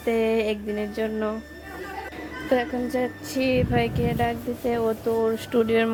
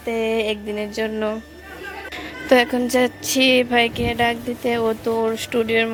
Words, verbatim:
একদিনের জন্য। তো এখন যাচ্ছি ভাইকে ডাক দিতে, ও তো ওর স্টুডিওর